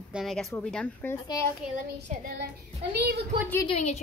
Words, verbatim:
Then I guess we'll be done for this. Okay, okay, let me shut the let, let me record you doing it.